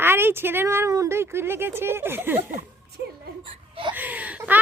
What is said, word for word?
আর এই ছেলের মার মুন্ডই খুলে গেছে।